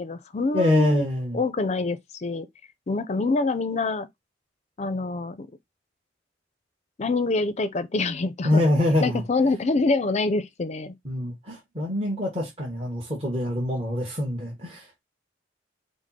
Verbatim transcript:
けど、そんえなに多え。くないですし、なんかみんながみんな、あの、ランニングやりたいかって言われると、なんかそんな感じでもないですしね。うん。ランニングは確かにあの外でやるものですんで、